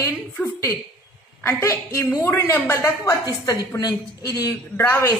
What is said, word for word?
Fifteen అంటే ఈ మూడు నెంబర్లకు వర్తిస్తుంది. ఇప్పుడు నేను ఇది డ్రా వేసి